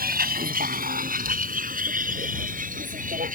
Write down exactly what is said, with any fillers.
Ini sama.